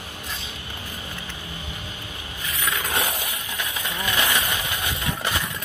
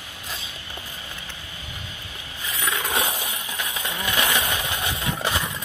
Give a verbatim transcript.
(no speech)